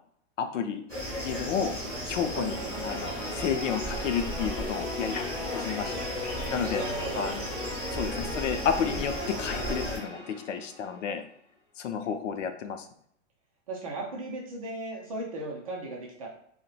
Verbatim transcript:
アプリっていうのを強固にあの制限をかけるっていうことをやり始めました。なのであのそうですね、それアプリによって変えてるっていうのもできたりしたので、その方法でやってます。確かにアプリ別でそういったように管理ができた